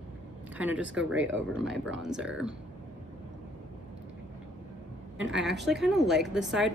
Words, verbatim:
kind of just go right over my bronzer. And I actually kind of like the side